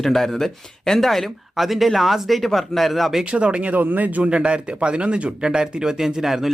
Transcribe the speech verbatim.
ണ്ടായിരുന്നത്. എന്തായാലും അതിൻ്റെ last date പറഞ്ഞിട്ടുണ്ടായിരുന്നത് അപേക്ഷ തുടങ്ങിയത് ഒന്ന് ജൂൺ രണ്ടായിരത്തി പതിനൊന്ന് ജൂൺ രണ്ടായിരത്തി ഇരുപത്തി അഞ്ചിനായിരുന്നു.